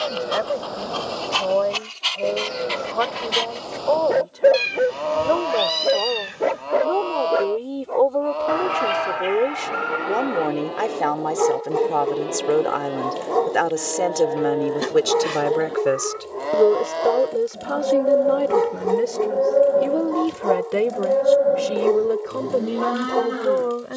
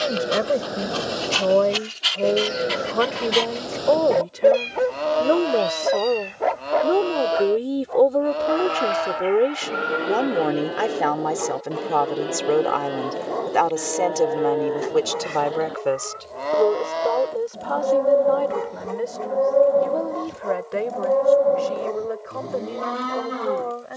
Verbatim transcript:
and everything, toys, clothes, confidence, all returned. No more sorrow, no more grief over approaching separation. One morning I found myself in Providence, Rhode Island, without a cent of money with which to buy breakfast. You was doubtless passing the night with my mistress. You will leave her at daybreak. She will accompany you to the door, and